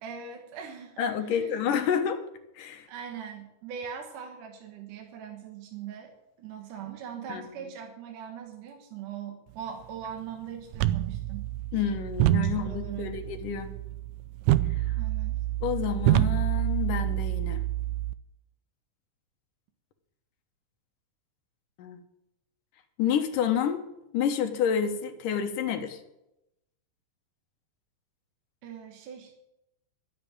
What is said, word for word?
Evet. Ha, okey, tamam. Aynen. Veya Sahra Çölü diye parantez içinde not almış. Antarktika hiç aklıma gelmez biliyor musun? O, o, o anlamda hiç duymamıştım. Hmm, yani Çöl onda olarak. şöyle geliyor. Evet. O zaman ben de yine. Newton'un meşhur teorisi teorisi nedir? Ee, şey